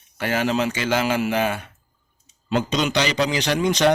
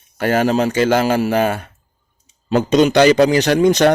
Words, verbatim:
Kaya naman kailangan na magprune tayo paminsan-minsan